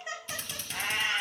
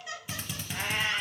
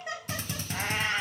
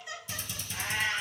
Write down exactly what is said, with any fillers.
(no speech)